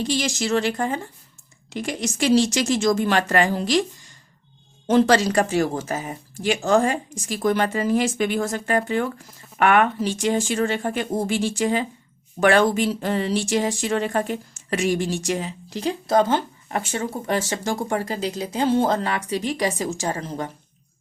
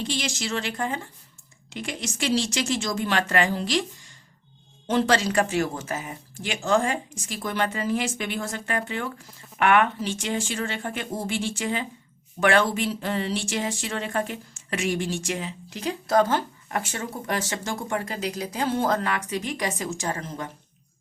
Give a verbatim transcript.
कि ये शिरोरेखा है ना, ठीक है, इसके नीचे की जो भी मात्राएं होंगी उन पर इनका प्रयोग होता है। ये अ है, इसकी कोई मात्रा नहीं है, इस पे भी हो सकता है प्रयोग। आ नीचे है शिरोरेखा के, ऊ भी नीचे है, बड़ा ऊ भी नीचे है शिरोरेखा के, री भी नीचे है, ठीक है। तो अब हम अक्षरों को, शब्दों को पढ़कर देख लेते हैं मुंह और नाक से भी कैसे उच्चारण होगा।